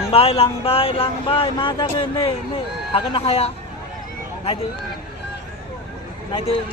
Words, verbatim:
bay lang bay lang bay ma ra cái này này à cái này hay à này đi này đi